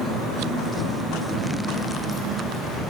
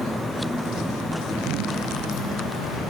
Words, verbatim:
(no speech)